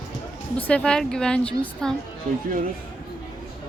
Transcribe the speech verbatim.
Bu sefer güvencimiz tam. Çekiyoruz.